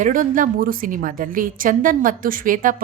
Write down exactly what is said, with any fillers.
ಎರಡು ನೂರ ಮೂರು ಸಿನಿಮಾದಲ್ಲಿ ಚಂದನ್ ಮತ್ತು ಶ್ವೇತಾ